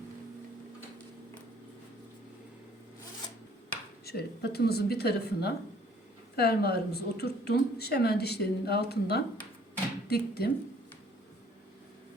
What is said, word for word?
Şöyle patımızın bir tarafına fermuarımızı oturttum. Hemen dişlerinin altından diktim.